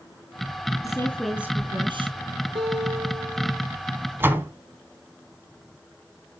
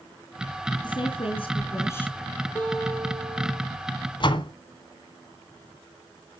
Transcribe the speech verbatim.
So close to push.